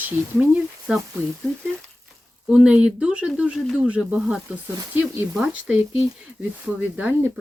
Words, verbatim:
Пишіть мені, запитуйте. У неї дуже-дуже-дуже багато сортів і бачите, який відповідальний